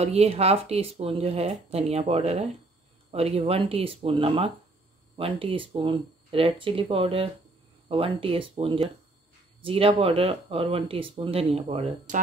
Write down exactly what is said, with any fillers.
और ये half tea spoon जो है धनिया पाउडर है, और ये वन टीस्पून नमक, one teaspoon red chilli powder और वन टीस्पून जीरा पाउडर और वन टीस्पून धनिया पाउडर।